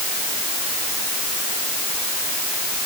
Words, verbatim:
(no speech)